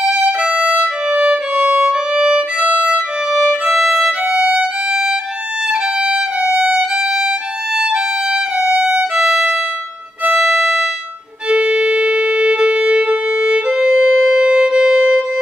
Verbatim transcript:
(no speech)